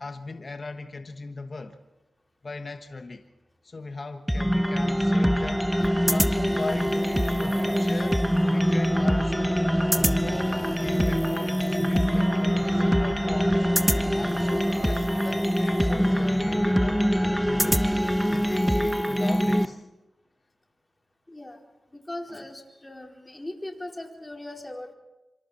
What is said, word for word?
has been eradicated in the world by naturally. So we have we can save them not by in the future. We can also uh, give them points. We can uh, zero points. So yes, that makes us uh, remember the things we nowadays. Yeah, because uh, st- uh, many people are curious about